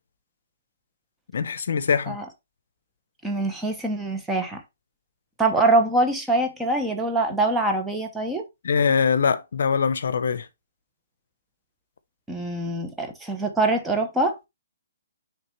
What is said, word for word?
من حيث المساحة. آه، من حيث المساحة. طب قربها لي شوية كده، هي دولة دولة عربية طيب؟ آه لا، دولة مش عربية. مم، في في قارة أوروبا؟